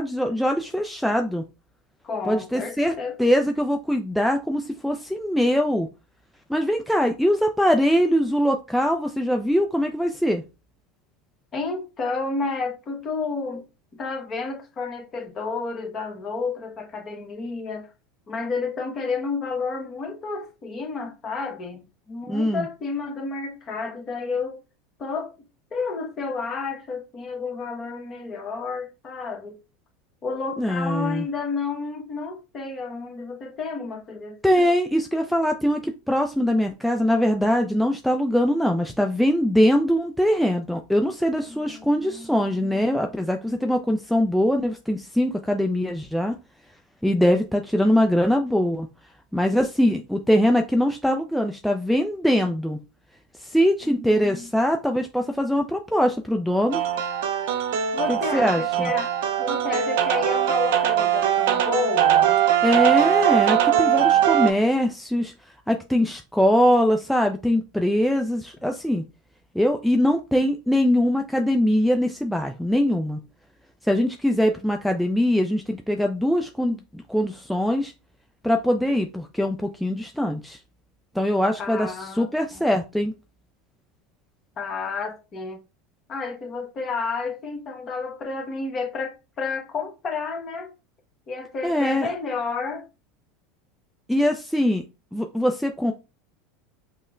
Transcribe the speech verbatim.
de de olhos fechados. Com Pode ter certeza. certeza que eu vou cuidar como se fosse meu. Mas vem cá, e os aparelhos, o local, você já viu? Como é que vai ser? Então, né, tudo tá vendo com os fornecedores das outras academias, mas eles estão querendo um valor muito acima, sabe? Muito Hum. acima do mercado. Daí eu tô vendo se eu acho assim algum valor melhor, sabe? O local É. ainda não não sei aonde. Você tem alguma sugestão? Tem, isso que eu ia falar, tem um aqui próximo da minha casa, na verdade, não está alugando, não, mas está vendendo um terreno. Eu não sei das suas condições, né? Apesar que você tem uma condição boa, né? Você tem cinco academias já e deve estar tirando uma grana boa. Mas assim, o terreno aqui não está alugando, está vendendo. Se te interessar, talvez possa fazer uma proposta para o dono. O que Você que você acha que acha? a, você acha que aí é uma localização boa? É, aqui tem vários comércios, aqui tem escola, sabe? Tem empresas, assim. Eu e não tem nenhuma academia nesse bairro, nenhuma. Se a gente quiser ir para uma academia, a gente tem que pegar duas con- conduções para poder ir, porque é um pouquinho distante. Então eu acho que vai dar Ah, super certo, hein? ah, sim. Ah, e se você acha, então dava para mim ver para para comprar, né? Ia ser até É, melhor. e assim, vo- você